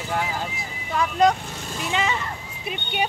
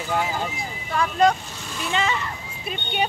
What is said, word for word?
तो आप लोग बिना स्क्रिप्ट के